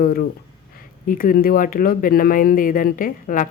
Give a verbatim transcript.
ఈ క్రింది వాటిలో భిన్నమైనది ఏదంటే